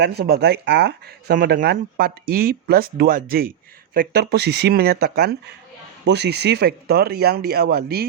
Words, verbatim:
kan sebagai A sama dengan empat I plus dua J. Vektor posisi menyatakan posisi vektor yang diawali